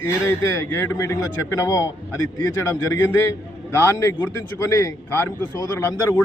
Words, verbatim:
ఏదైతే గేట్ మీటింగ్లో చెప్పినామో అది తీర్చడం జరిగింది. దాన్ని గుర్తుంచుకొని కార్మిక సోదరులందరూ